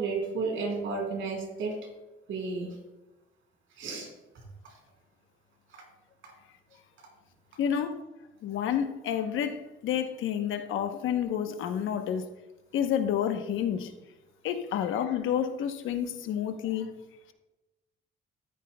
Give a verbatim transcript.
grateful and organized that way. You know, one everyday thing that often goes unnoticed is the door hinge. It allows doors to swing smoothly